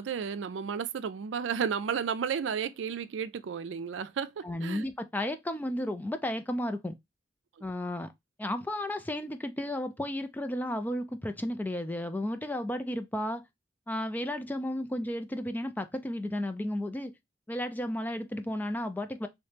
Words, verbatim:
அது நம்ம மனசு ரொம்ப நம்மள நம்மளே நெறைய கேள்வி கேட்டுக்குவோம் இல்லைங்களா? கண்டிப்பா. தயக்கம் வந்து ரொம்ப தயக்கமா இருக்கும். ஆ அவ ஆனா சேர்ந்துக்கிட்டு, அவ போய் இருக்கிறதெல்லாம் அவளுக்கும் பிரச்சனை கிடையாது. அவ பாட்டுக்கு அவ பாட்டுக்கு இருப்பா. ஆ விளையாட்டு ஜாமாவும் கொஞ்சம் எடுத்துட்டு போயிட்டேன்னா, பக்கத்து வீடு தானே அப்படிங்கும்போது, விளையாட்டு ஜாமான்லாம் எடுத்துட்டு போனான்னா, அவ பாட்டுக்கு